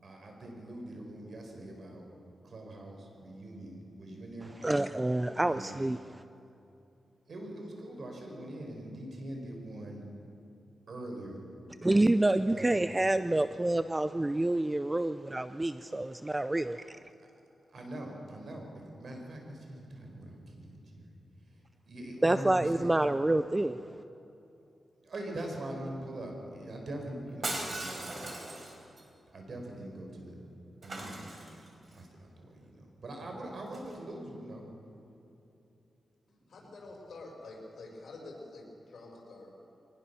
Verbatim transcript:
Uh, I think Lou did a room yesterday about Clubhouse reunion. Was you in there? Uh, uh, I was asleep. It was, it was cool though. I should have went in, and D ten did one earlier. Well, you know, you can't have no Clubhouse reunion room without me, so it's not real. I know, I know. Matter of fact, let's change the title around Jerry. That's why it's not a real thing. Oh yeah, that's why I didn't pull up. Yeah, I definitely, you know, I definitely didn't go to the. I still have to wait, you know. But I, I, I went to Lou's room though. How did that all start? Like, like, how did that like drama start?